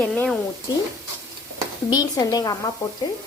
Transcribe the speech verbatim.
எண்ணெயை ஊற்றி பீன்ஸ் வந்து எங்கள் அம்மா போட்டு